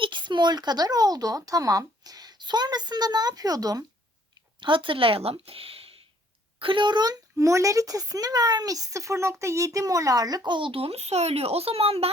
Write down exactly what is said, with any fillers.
X mol kadar oldu. Tamam. Sonrasında ne yapıyordum? Hatırlayalım. Klorun molaritesini vermiş. sıfır nokta yedi molarlık olduğunu söylüyor. O zaman ben